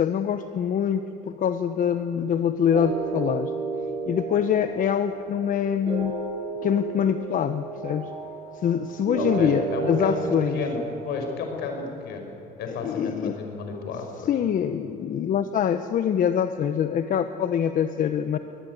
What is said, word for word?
Não gosto muito por causa da, da volatilidade que falaste. E depois é, é algo que não é, que é muito manipulado, percebes? Se, se hoje okay. em dia é um as ações... Pequeno, pois, porque é um bocado pequeno, é facilmente manipulado. Sim, e lá está. Se hoje em dia as ações podem até ser